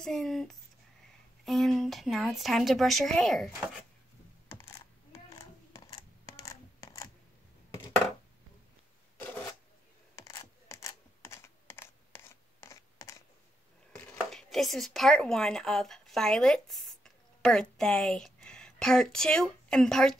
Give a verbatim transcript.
And now it's time to brush your hair. This is part one of Violet's birthday. Part two and part